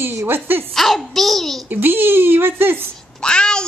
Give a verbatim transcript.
What's this? A baby. B. What's this?